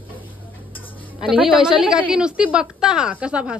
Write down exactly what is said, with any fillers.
आणि ही वैशाली काकी नुसती बघता हा कसा भास